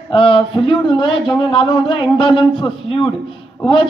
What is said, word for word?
Fluid हूंदो आहे जंहिंजो नालो हूंदो आहे इंडोलेंस फ्लूइड। उहो